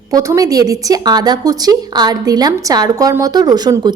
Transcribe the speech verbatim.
প্রথমে দিয়ে দিচ্ছি আদা কুচি আর দিলাম চার কোয়া মতো রসুন কুচি।